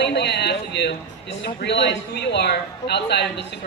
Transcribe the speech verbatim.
The only thing I ask of you is to realize who you are outside of the super